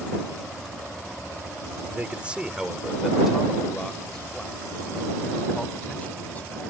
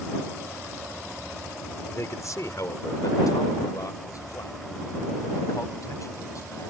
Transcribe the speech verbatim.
They could see, however, that the top of the rock was flat, which is called a mesh.